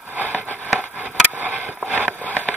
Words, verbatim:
(no speech)